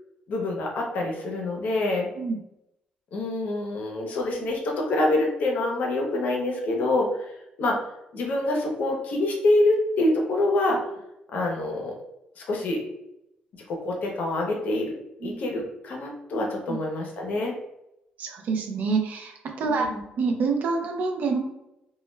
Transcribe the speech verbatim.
部分があったりするので、うん。うーん、そうですね、人と比べるっていうのはあんまり良くないんですけど、まあ、自分がそこを気にしているっていうところは、あの、少し自己肯定感を上げているいけるかなとはちょっとうん。思いましたね。そうですね。あとは、うん。ね、運動の面で